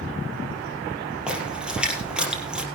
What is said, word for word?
(no speech)